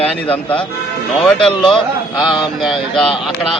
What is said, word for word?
fan ఇదంతా నోవెటల్లో ఇక అక్కడ